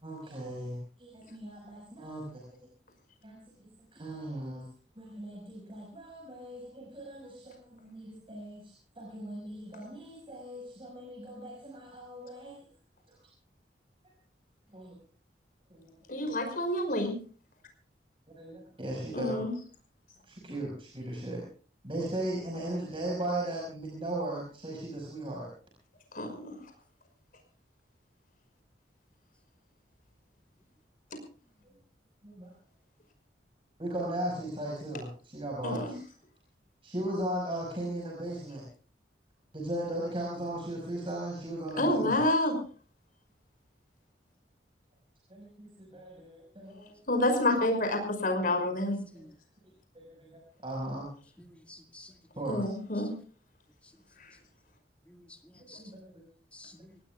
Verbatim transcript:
Okay. Okay. Mm. Do you like Long Young Lee? Yeah, she do. Mm. She cute. She the shit. They say, and then everybody that know her say she's a sweetheart. Um, Rico Nasty's tight too. She got bars. She was on uh, King in the Basement. The Jack the other count song she was freestyling. She was on. Oh wow. Well, that's my favorite episode on our list. Uh huh. Of course. Mm-hmm.